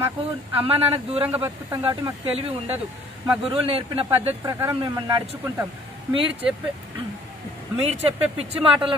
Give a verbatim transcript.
మాకు అమ్మ నాన్నకు దూరంగా బతుకుతాం కాబట్టి మాకు తెలివి ఉండదు. మా గురువులు నేర్పిన పద్ధతి ప్రకారం మేము నడుచుకుంటాం. మీరు చెప్పే మీరు చెప్పే పిచ్చి మాటలు